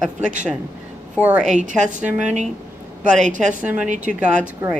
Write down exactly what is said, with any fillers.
affliction for a testimony, but a testimony to God's grace.